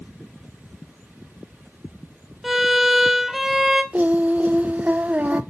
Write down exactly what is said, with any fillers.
Be